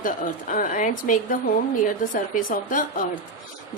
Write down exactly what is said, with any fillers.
the earth. Uh, ants make the home near the surface of the earth.